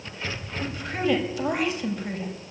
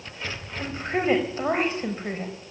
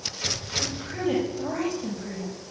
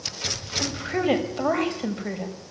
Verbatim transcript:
Imprudent, thrice imprudent.